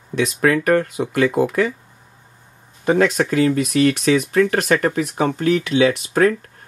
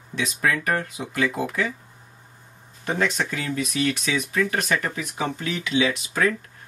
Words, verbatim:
this printer. So click OK. The next screen we see, it says printer setup is complete, let's print.